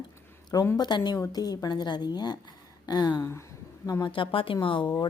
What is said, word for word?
ரொம்ப தண்ணி ஊற்றி பிணைஞ்சிடாதீங்க. நம்ம சப்பாத்தி மாவோட